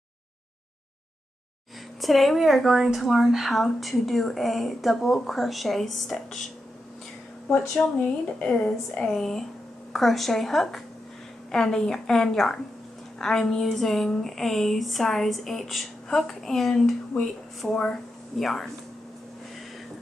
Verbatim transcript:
Today we are going to learn how to do a double crochet stitch. What you'll need is a crochet hook and a and yarn. I'm using a size H hook and weight for yarn.